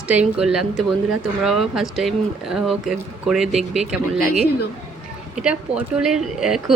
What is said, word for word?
Time করলাম, তো বন্ধুরা তোমরাও ফার্স্ট টাইম করে দেখবে কেমন লাগে। এটা পটলের